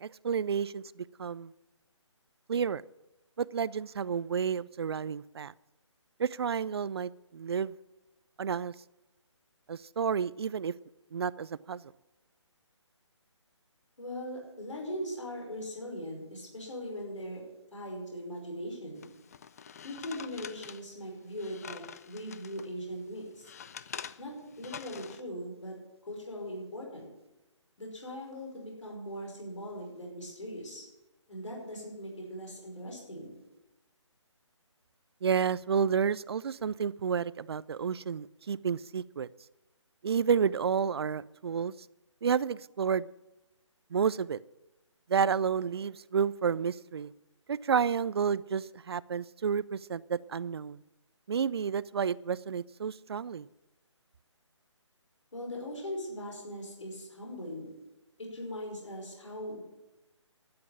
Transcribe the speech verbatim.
Explanations become clearer, but legends have a way of surviving facts. The triangle might live on as a story even if not as a puzzle. Yes, well, there's also something poetic about the ocean keeping secrets. Even with all our tools, we haven't explored most of it. That alone leaves room for mystery. The triangle just happens to represent that unknown. Maybe that's why it resonates so strongly.